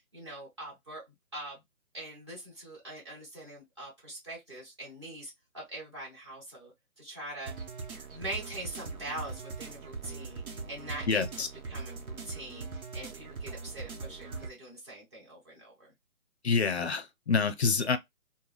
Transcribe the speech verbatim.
you know, uh, bur- uh, and listen to and understanding uh, perspectives and needs of everybody in the household to try to maintain some balance within the routine and not it just Yes. becoming routine and people get upset and frustrated because they're doing the same thing over and over. Yeah. No, 'cause